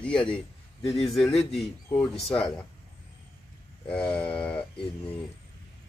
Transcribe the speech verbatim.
Clearly, there is a lady called Sarah uh, in